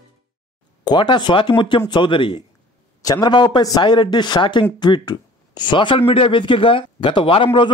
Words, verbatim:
కోట స్వాతిముత్యం చౌదరి చంద్రబాబుపై Sai Reddy shocking tweet. Social media వేదికగా గత వారం రోజులు